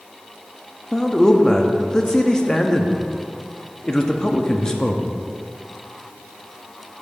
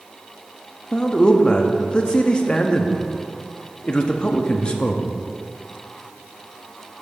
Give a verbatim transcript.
Father Ulblad, let's see thee standing. It was the publican who spoke.